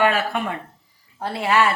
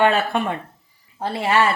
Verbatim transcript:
વાળા ખમણ અને આ